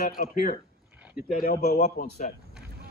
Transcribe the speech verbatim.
Up here. Get that elbow up on set.